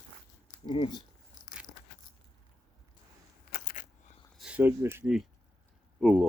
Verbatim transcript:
Сьогоднішній улов.